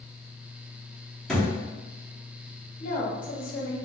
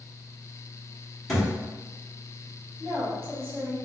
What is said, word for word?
No, to the swimming.